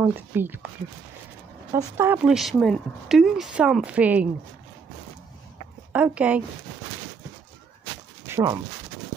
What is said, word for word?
to be establishment. Do something. Okay. Trump.